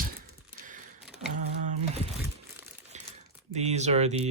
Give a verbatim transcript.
Um, these are the